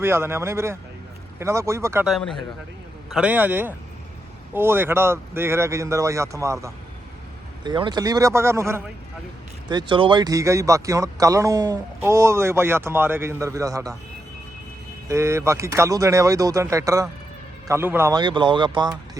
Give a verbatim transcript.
ਵੀ ਆ ਦਨੇ ਆਪਣੇ ਵੀਰੇ, ਇਹਨਾਂ ਦਾ ਕੋਈ ਪੱਕਾ ਟਾਈਮ ਨਹੀਂ ਹੈਗਾ। ਖੜੇ ਆ ਜੇ ਉਹ ਦੇ ਖੜਾ ਦੇਖ ਰਿਹਾ ਗਜਿੰਦਰ ਬਾਈ ਹੱਥ ਮਾਰਦਾ। ਤੇ ਆਪਣੇ ਚੱਲੀ ਵੀਰੇ ਆਪਾਂ ਘਰ ਨੂੰ ਫਿਰ। ਤੇ ਚਲੋ ਬਾਈ ਠੀਕ ਆ ਜੀ। ਬਾਕੀ ਹੁਣ ਕੱਲ ਨੂੰ ਉਹ ਦੇ ਬਾਈ ਹੱਥ ਮਾਰ ਰਿਹਾ ਗਜਿੰਦਰ ਵੀਰਾ ਸਾਡਾ। ਤੇ ਬਾਕੀ ਕੱਲ ਨੂੰ ਦੇਣੇ ਆ ਬਾਈ ਦੋ ਤਿੰਨ ਟਰੈਕਟਰ, ਕੱਲ ਨੂੰ ਬਣਾਵਾਂਗੇ ਬਲੌਗ ਆਪਾਂ।